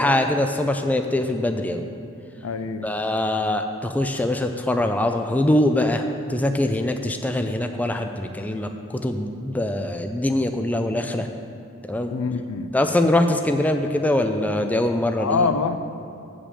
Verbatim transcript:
حاجه كده الصبح عشان هي بتقفل بدري قوي. ايوه فتخش يا باشا تتفرج على العظمه، هدوء بقى، تذاكر هناك، تشتغل هناك، ولا حد بيكلمك، كتب آه، الدنيا كلها والاخره. تمام. انت اصلا رحت اسكندريه قبل كده ولا دي اول مره ليك؟ اه